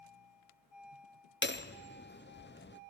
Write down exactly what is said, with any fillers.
(no speech)